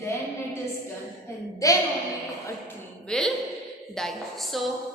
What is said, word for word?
then it is done, and then only a tree will die. So